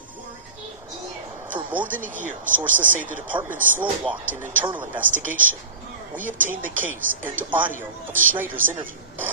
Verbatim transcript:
For more than a year, sources say the department slow-walked an internal investigation. We obtained the case and audio of Schneider's interview.